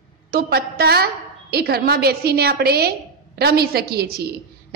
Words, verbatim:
તો પત્તા એ ઘરમાં બેસીને આપણે રમી શકીએ છીએ.